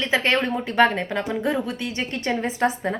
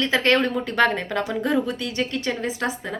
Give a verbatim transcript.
तर काही एवढी मोठी बाग नाही, पण आपण घरगुती जे किचन वेस्ट असतं ना